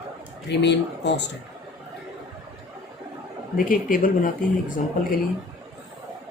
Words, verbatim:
Remain constant. देखिए एक table बनाते हैं एग्जांपल के लिए।